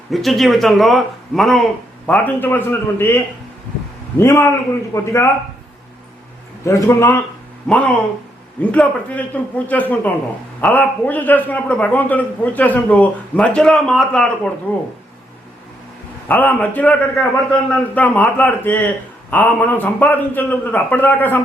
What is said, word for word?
నిత్య జీవితంలో మనం పాటించవలసినటువంటి నియమాల గురించి కొద్దిగా తెలుసుకుందాం. మనం ఇంట్లో ప్రతినిత్యం పూజ చేసుకుంటూ ఉంటాం. అలా పూజ చేసుకున్నప్పుడు భగవంతుడికి పూజ చేసినప్పుడు మధ్యలో మాట్లాడకూడదు. అలా మధ్యలో కనుక ఎవరితో మాట్లాడితే ఆ మనం సంపాదించినటువంటి అప్పటిదాకా